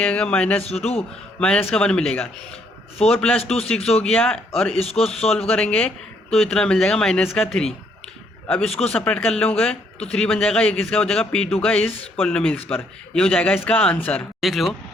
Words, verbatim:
Minus two minus का one मिलेगा। Four plus two six हो गया और इसको सॉल्व करेंगे तो इतना मिल जाएगा माइनस का थ्री। अब इसको सेपरेट कर लोगे तो थ्री बन जाएगा। ये किसका हो जाएगा, पी टू का इस पॉलिनोमियल्स पर। ये हो जाएगा इसका आंसर। देख लो